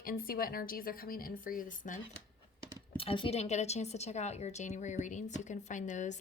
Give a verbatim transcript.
and see what energies are coming in for you this month. If you didn't get a chance to check out your January readings, you can find those